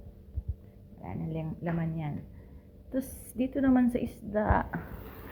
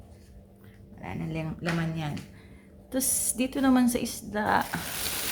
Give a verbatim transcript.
Wala na lang laman yan. Tapos, dito naman sa isda,